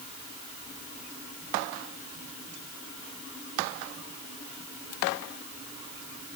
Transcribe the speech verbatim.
(no speech)